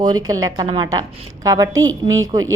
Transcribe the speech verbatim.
కోరికల లెక్క అన్నమాట. కాబట్టి మీకు